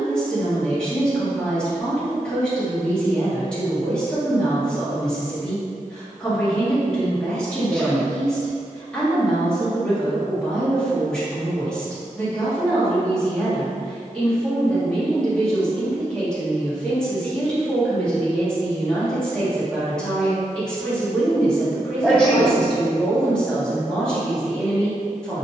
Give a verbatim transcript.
This denomination is comprised part of the coast of Louisiana to the west of the mouths of the Mississippi, comprehended between the bastion there on the east, and the mouths of the river or Bayou La Forge on the west. The governor of Louisiana informed that many individuals implicated in the offenses heretofore committed against the United States at Barataria express a willingness at the present crisis to involve themselves in the march against the enemy, following